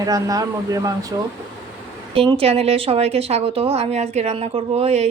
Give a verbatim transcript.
রান্নার মুরগির মাংস কিং চ্যানেলে সবাইকে স্বাগত। আমি আজকে রান্না করব এই